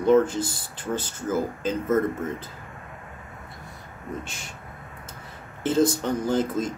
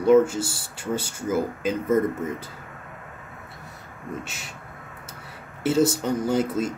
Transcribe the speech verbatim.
largest terrestrial invertebrate, which it is unlikely